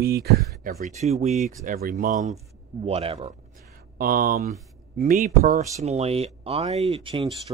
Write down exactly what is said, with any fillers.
week, every two weeks, every month, whatever. Um, me personally, I change